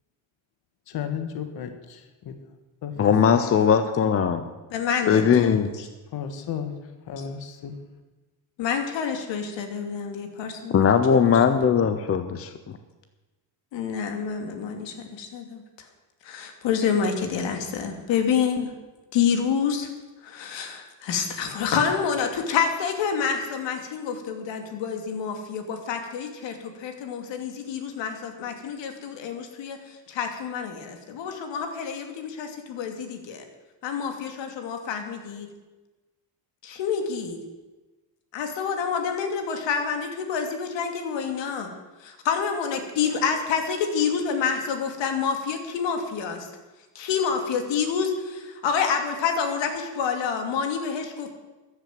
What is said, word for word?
چلنج رو بک میدم. آقا من صحبت کنم. به من ببین پارسا پرستی من چالش بهش داده بودم دیگه. پارسا نه با من دادم شدش. نه من به مانی چالش داده بودم. برو زیر مایک یه لحظه. ببین دیروز استغفر خانم مونا تو کسایی که به مهسا متین گفته بودن تو بازی مافیا با فکتای چرت و پرت محسن ایزی دیروز مهسا متین رو گرفته بود، امروز توی چتون منو گرفته. بابا شماها پلیر بودی میشستی تو بازی دیگه. من مافیا شدم شماها فهمیدید. چی میگی؟ اصلا آدم آدم نمیتونه با شهرونده توی بازی بجنگه با اینا. خانم مونا دیر... از کسایی که دیروز به مهسا گفتن مافیا کی مافیاست؟ کی مافیاست؟ دیروز آقای ابوالفضل آوردتش بالا، مانی بهش گفت